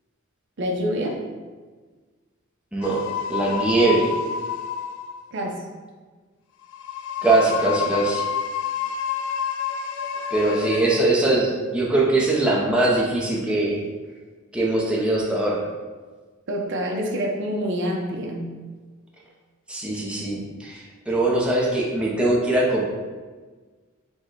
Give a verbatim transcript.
La lluvia, No, la nieve. casi. Casi, casi, casi. Pero sí, esa, esa, yo creo que esa es la más difícil que, que hemos tenido hasta ahora. Total, es que era como muy amplia. Sí, sí, sí. Pero bueno, sabes que me tengo que ir a comer.